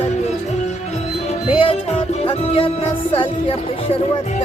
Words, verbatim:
બે હજાર અગિયારના સાલથી આપણે શરૂઆત